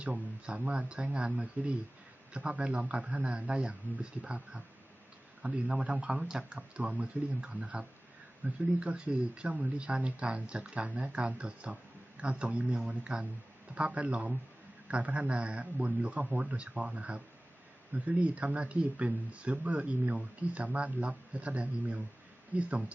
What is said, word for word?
ชมสามารถใช้งาน Mercury สภาพแวดล้อมการพัฒนาได้อย่างมีประสิทธิภาพครับก่อนอื่นเรามาทำความรู้จักกับตัว Mercury กันก่อนนะครับ Mercury ก็คือเครื่องมือที่ใช้ในการจัดการและการตรวจสอบการส่งอีเมลในการสภาพแวดล้อมการพัฒนาบน Localhost โดยเฉพาะนะครับ Mercury ทำหน้าที่เป็นเซิร์ฟเวอร์อีเมลที่สามารถรับและแสดงอีเมลที่ส่ง